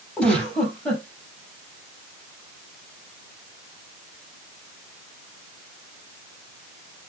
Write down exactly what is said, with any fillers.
(no speech)